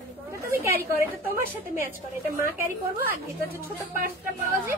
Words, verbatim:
তুমি ক্যারি করে, এটা তোমার সাথে ম্যাচ করে। এটা মা ক্যারি করবো, আর এটা হচ্ছে ছোট পার্সটা পাওয়া যায়,